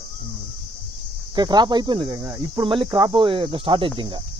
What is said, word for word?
crop అయిపోయింది ఇంకా ఇప్పుడు మళ్ళీ క్రాప్ స్టార్ట్ అయింది ఇంకా